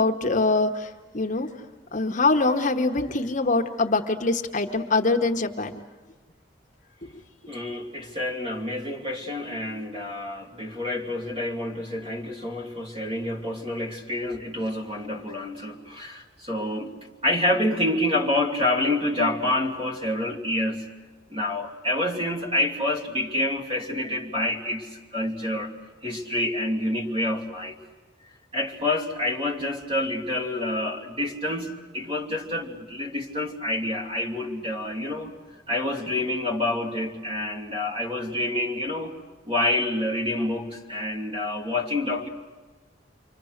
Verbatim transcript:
about uh, you know uh, how long have you been thinking about a bucket list item other than Japan? Mm, it's an amazing question, and uh, before I proceed, I want to say thank you so much for sharing your personal experience. It was a wonderful answer. So, I have been thinking about traveling to Japan for several years now, ever since I first became fascinated by its culture, history, and unique way of life. At first, I was just a little uh, distance. It was just a li- distance idea. I would, uh, you know, I was dreaming about it, and uh, I was dreaming, you know, while reading books and uh, watching documentaries